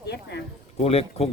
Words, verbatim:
เจ็ดน่ะกูเล็กคุก